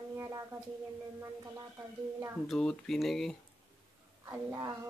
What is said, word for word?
दूध पीने की। अल्लाह